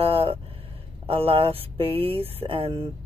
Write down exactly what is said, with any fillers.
uh, a lot of space and